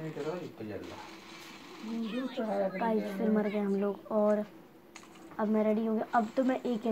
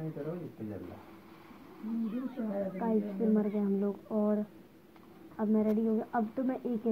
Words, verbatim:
Guys फिर मर गए हम लोग और अब मैं रेडी हो गया। अब तो मैं एक